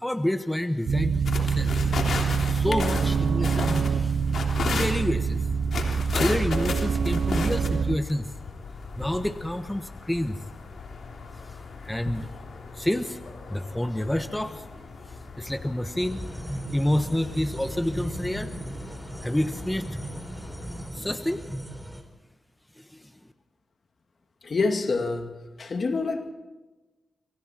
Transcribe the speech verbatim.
Our brains weren't designed to process so much stimulation on a daily basis. Earlier emotions came from real situations. Now they come from screens. And since the phone never stops, it's like a machine, emotional peace also becomes rare. Have you experienced such thing? Yes, uh, and you know, like